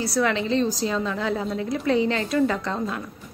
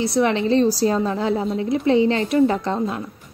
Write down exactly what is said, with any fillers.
Piece വേണമെങ്കിൽ use ചെയ്യാവുന്നതാണ്, അല്ലാന്നുണ്ടെങ്കിൽ പ്ലെയിൻ ആയിട്ട് ഉണ്ടാക്കാവുന്നതാണ്.